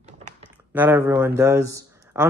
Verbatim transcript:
Not everyone does. I